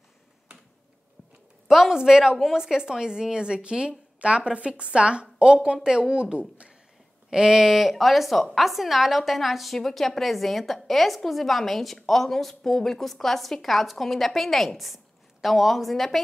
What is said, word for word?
Vamos ver algumas questõezinhas aqui, tá? Para fixar o conteúdo. É, olha só, assinale a alternativa que apresenta exclusivamente órgãos públicos classificados como independentes. Então, órgãos independentes.